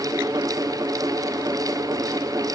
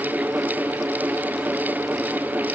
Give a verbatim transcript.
(no speech)